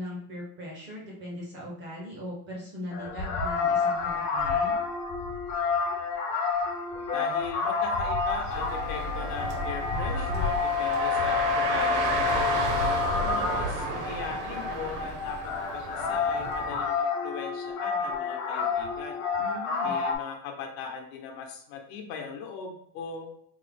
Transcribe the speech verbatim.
ng peer pressure depende sa ugali o personalidad ng isang kabataan? Dahil magkakaiba ang epekto ng peer pressure depende sa ugali ng mas mayayain o ang dapat mag-isa ay madaling impluwensyahan ng mga kaibigan. May Hmm. mga kabataan din na mas matibay ang loob o